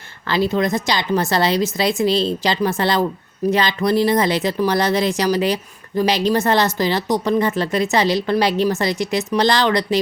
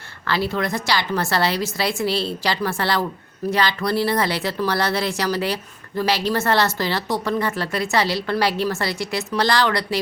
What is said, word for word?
आणि थोडासा चाट मसाला, हे विसरायचं नाही. चाट मसाला म्हणजे आठवणीनं घालायचा. तुम्हाला जर ह्याच्यामध्ये जो मॅगी मसाला असतोय ना तो पण घातला तरी चालेल, पण मॅगी मसाल्याची टेस्ट मला आवडत नाही